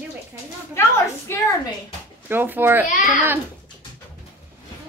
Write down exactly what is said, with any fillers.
Do it, cause I know. Y'all are scaring me. Go for it. Yeah. Come on.